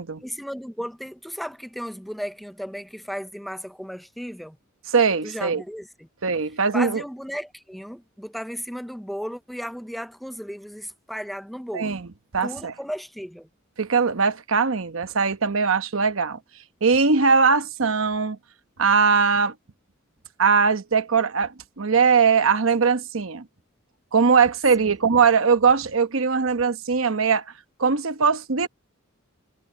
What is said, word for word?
Em cima do bolo tem tu sabe que tem uns bonequinho também que faz de massa comestível? Sei, Tu já sei, visse? sei. Faz um Fazia um bonequinho, botava em cima do bolo e arrodeado com os livros espalhado no bolo. sim, tá Tudo certo. comestível. Fica, vai ficar lindo. Essa aí também eu acho legal. E em relação a as decora... a- mulher, as lembrancinhas. Como é que seria? Sim. Como era? Eu gosto, eu queria umas lembrancinhas meia, como se fosse de